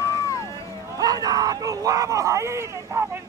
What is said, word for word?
¡Allá tu huevo ahí!